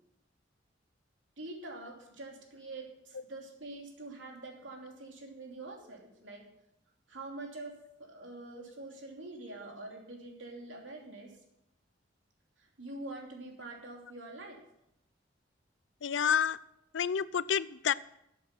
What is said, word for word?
Detox just creates the space to have that conversation with yourself, like how much of uh, social media or digital awareness you want to be part of your life. Yeah, when you put it that